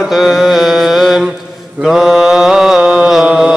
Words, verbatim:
God